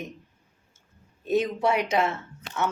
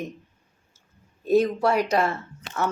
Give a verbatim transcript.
এই উপায়টা